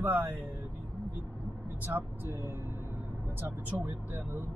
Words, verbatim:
var, øh, vi, vi, vi tabte, øh, vi tabte to et dernede.